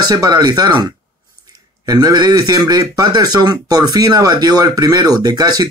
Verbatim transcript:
se paralizaron. El nueve de diciembre, Patterson por fin abatió al primero de casi